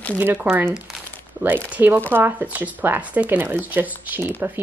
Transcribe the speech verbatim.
unicorn like tablecloth. It's just plastic and it was just cheap a few